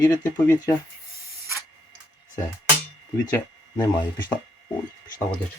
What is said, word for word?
вірити повітря. Все, повітря немає. Пішла. Ой, пішла водичка.